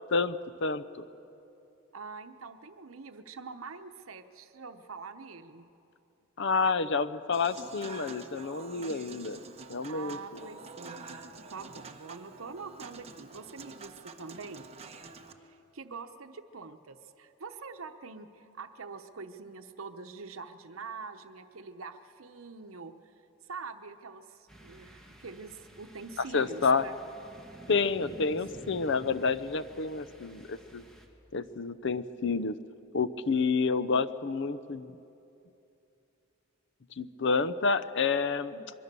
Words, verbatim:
tanto, tanto. Ah, então tem um livro que chama Mindset. Você já ouviu falar nele? Ah, já ouvi falar sim, mas eu não li ainda, realmente. Ah, pois tá bom, eu tô anotando aqui. Você me disse também que gosta de plantas. Você já tem aquelas coisinhas todas de jardinagem, aquele garfinho, sabe? Aquelas, aqueles utensílios. Acessório? Pra... Tenho, tenho sim. Na verdade, eu já tenho esses, esses, esses utensílios. O que eu gosto muito de planta é